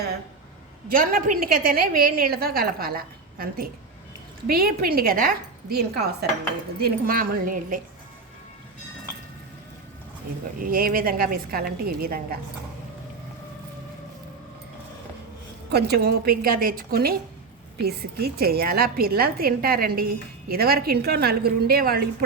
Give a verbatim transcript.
జొన్న పిండికైతేనే వేడి నీళ్ళతో కలపాల అంతే. బియ్య పిండి కదా, దీనికి అవసరం లేదు, దీనికి మామూలు నీళ్ళే. ఇదిగో ఏ విధంగా పిసకాలంటే ఈ విధంగా కొంచెం ఓపికగా తెచ్చుకొని పిసికి చేయాలి. పిల్లలు తింటారండి. ఇదివరకు ఇంట్లో నలుగురు ఉండేవాళ్ళు, ఇప్పుడు